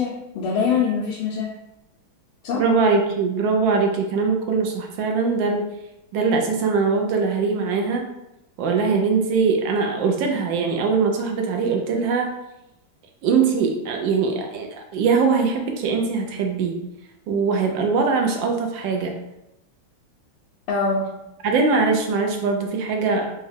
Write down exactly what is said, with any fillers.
ده لا يعني مفيش مشاكل، صح؟ برافو عليكي برافو عليكي، كلامك كله صح فعلا. ده ده اللي اساسا انا بفضل اهري معاها واقول لها يا بنتي، انا قلت لها يعني اول ما اتصاحبت عليه قلت لها انتي يعني يا هو هيحبك يا انتي هتحبيه، وهيبقى الوضع مش الطف حاجه. اه بعدين معلش معلش برضو في حاجه